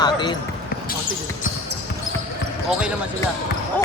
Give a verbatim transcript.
Atin. Okay naman sila.